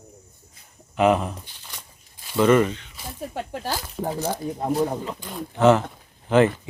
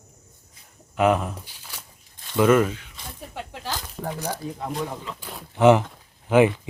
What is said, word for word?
हा हा बरोबर लागला एक आंबो लागलो हा हय